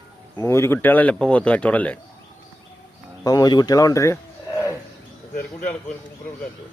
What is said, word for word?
മൂരി കുട്ടികളല്ലേ ഇപ്പൊ പോത്ത് കച്ചവടല്ലേ? ഇപ്പൊ മൂരി കുട്ടികളെ കൊണ്ടുവരിക